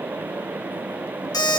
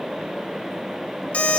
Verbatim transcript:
(no speech)